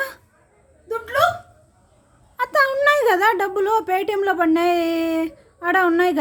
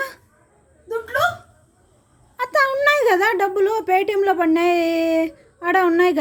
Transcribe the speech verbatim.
దుడ్లు అత్త ఉన్నాయి కదా డబ్బులు పేటిఎంలో పడినాయి ఆడ ఉన్నాయి